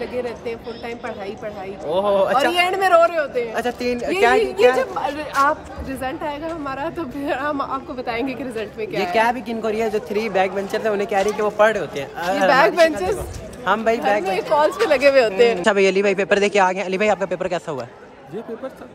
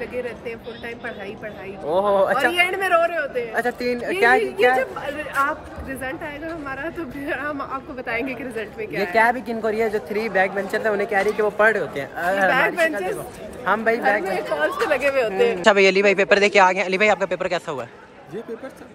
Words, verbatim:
लगे रहते हैं फुल टाइम पढ़ाई पढ़ाई। ओहो अच्छा। और एंड में रो रहे होते हैं। अच्छा तीन ये, क्या ये, क्या ये जब आप रिजल्ट आएगा हमारा तो फिर हम आपको बताएंगे कि रिजल्ट में क्या ये है। क्या भी किनको रही है जो थ्री बैक बेंचर थे उन्हें कह रही है कि वो पढ़ रहे होते हैं। हम भाई बैक बेंचर कॉल्स पे लगे हुए होते हैं। अच्छा भाई अली भाई पेपर देके आ गए। अली भाई आपका पेपर कैसा हुआ है? ये पेपर